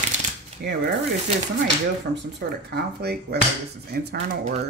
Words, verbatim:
Yeah, whatever this is, somebody healed from some sort of conflict, whether this is internal or